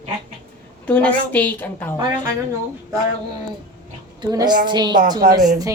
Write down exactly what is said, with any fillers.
Tuna parang, steak ang tawag. Parang ano no? Parang... Tuna parang steak, tuna steak.